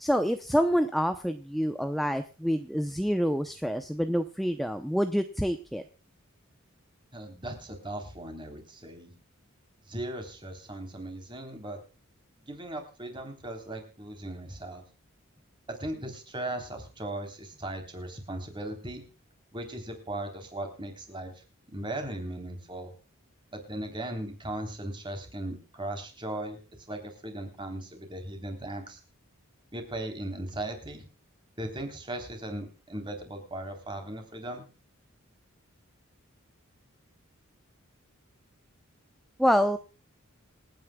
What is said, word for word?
So, if someone offered you a life with zero stress but no freedom, would you take it? Uh, that's a tough one, I would say. Zero stress sounds amazing, but giving up freedom feels like losing yourself. I think the stress of choice is tied to responsibility, which is a part of what makes life very meaningful. But then again, the constant stress can crush joy. It's like a freedom comes with a hidden tax we pay in anxiety. Do you think stress is an inevitable part of having a freedom? Well,